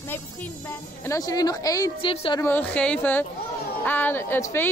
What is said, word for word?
mee bevriend ben. En als jullie nog één tip zouden mogen geven aan het feest.